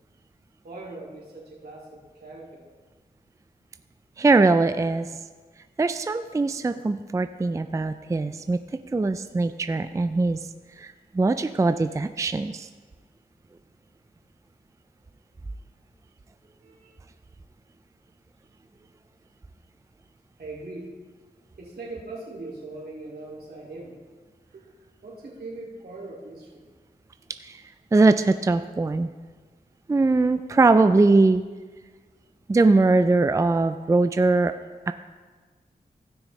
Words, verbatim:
He really is. There's something so comforting about his meticulous nature and his logical deductions. That's a tough one. Hmm, probably the murder of Roger